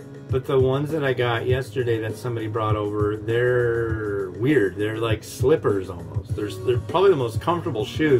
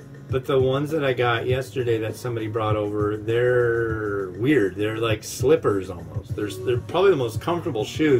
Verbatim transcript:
But the ones that I got yesterday that somebody brought over, they're weird. They're like slippers almost. They're, they're probably the most comfortable shoes.